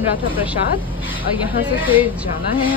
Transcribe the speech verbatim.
रहा था प्रसाद और यहाँ से फिर जाना है